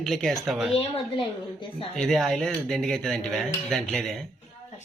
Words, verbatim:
ఇంట్లోకి వేస్తావా? ఇది ఆయిల్ దండిగా అవుతుంది అంటే దాంట్లోదే